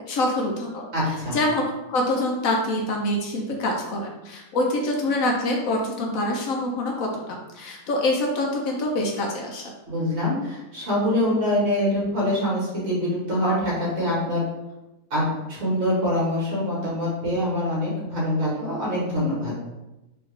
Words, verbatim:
সফলতম। আচ্ছা। যেমন কতজন তাঁতি বা মৃৎশিল্পী কাজ করেন, ঐতিহ্য ধরে রাখলে পর্যটন বাড়ার সম্ভাবনা কতটা। তো এইসব তথ্য কিন্তু বেশ কাজে আসে। বুঝলাম। শহুরে উন্নয়নের ফলে সংস্কৃতির বিলুপ্ত হওয়া ঠেকাতে আপনার আপ সুন্দর পরামর্শ, মতামত পেয়ে আমার অনেক ভালো লাগলো। অনেক ধন্যবাদ।